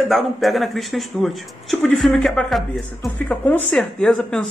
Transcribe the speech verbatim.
dado um pega na Kristen Stewart. Tipo de filme quebra-cabeça. Tu fica com certeza pensando